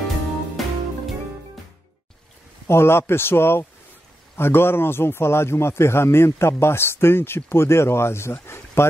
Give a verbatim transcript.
Olá pessoal, agora nós vamos falar de uma ferramenta bastante poderosa.